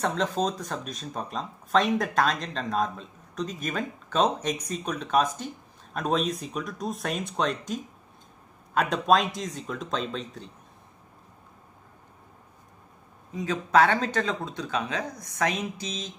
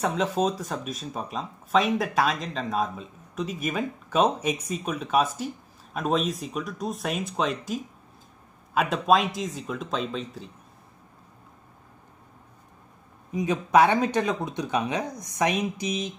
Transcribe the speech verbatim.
Sumல fourth subdivision பார்க்கலாம். Find the tangent and normal to the given curve x equal to cos t and y is equal to two sin square t at the point t is equal to pi by three. இங்க parameterல கொடுத்திருக்காங்க sin t